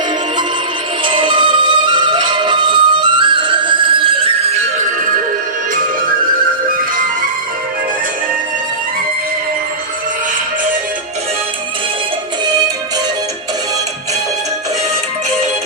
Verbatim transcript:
(no speech)